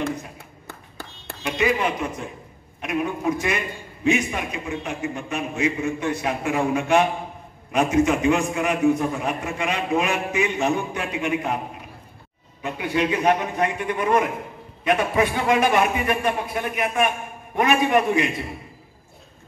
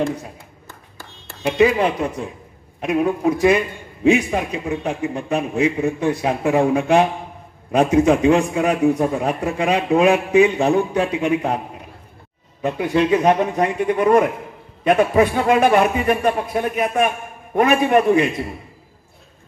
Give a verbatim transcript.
ते महत्वाचं आहे आणि म्हणून पुढचे वीस तारखेपर्यंत अगदी मतदान होईपर्यंत शांत राहू नका. रात्रीचा दिवस करा, दिवसाचा रात्र करा, डोळ्यात तेल घालून त्या ठिकाणी काम करा. डॉक्टर शेळके साहेबांनी सांगितलं ते बरोबर आहे की आता प्रश्न पडला भारतीय जनता पक्षाला की आता कोणाची बाजू घ्यायची म्हणून.